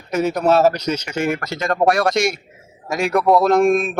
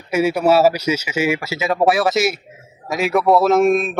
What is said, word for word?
dito mga kabisnes kasi pasensya na po kayo kasi naligo po ako ng